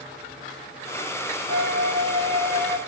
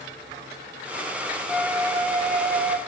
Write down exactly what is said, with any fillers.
(no speech)